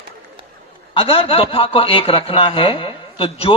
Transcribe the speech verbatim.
अगर दफा को एक रखना है तो जो